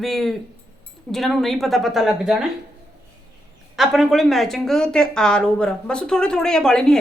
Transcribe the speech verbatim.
ਵੀ ਜਿਨ੍ਹਾਂ ਨੂੰ ਨਹੀਂ ਪਤਾ ਪਤਾ ਲੱਗ ਜਾਣਾ। ਆਪਣੇ ਕੋਲੇ ਮੈਚਿੰਗ ਤੇ ਆਲ ਓਵਰ ਬਸ ਥੋੜੇ ਥੋੜੇ ਆ, ਵਾਲੇ ਨਹੀਂ